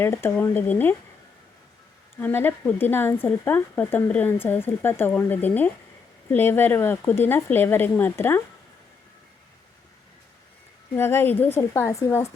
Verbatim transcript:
ಎರಡು ತೊಗೊಂಡಿದ್ದೀನಿ. ಆಮೇಲೆ ಪುದೀನ ಒಂದು ಸ್ವಲ್ಪ, ಕೊತ್ತಂಬರಿ ಒಂದು ಸ್ವಲ್ಪ ತೊಗೊಂಡಿದ್ದೀನಿ. ಫ್ಲೇವರ್ ಪುದೀನ ಫ್ಲೇವರಿಗೆ ಮಾತ್ರ. ಇವಾಗ ಇದು ಸ್ವಲ್ಪ ಹಸಿ ವಾಸನೆ